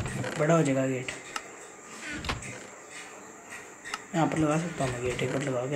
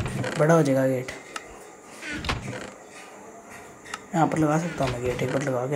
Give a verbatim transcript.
बड़ा हो जाएगा गेट। यहाँ पर लगा सकता हूँ मैं गेट, एक बार लगा के